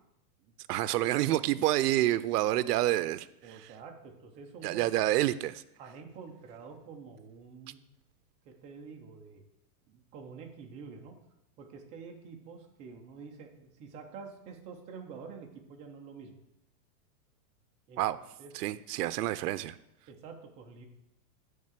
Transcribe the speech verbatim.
Ajá, solo en el mismo equipo hay jugadores ya de, Exacto, entonces ya, ya, somos, ya élites. han encontrado como un, ¿qué te digo? De, como un equilibrio, ¿no? Porque es que hay equipos que uno dice, si sacas estos tres jugadores, el equipo ya no es lo mismo. Wow, Entonces, sí, sí hacen la diferencia. exacto, por, li-